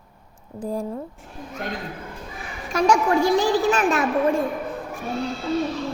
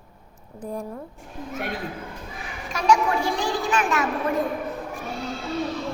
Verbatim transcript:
കണ്ട കൊടിയല്ലേ ഇരിക്കുന്നുണ്ടാ ബോർഡ്.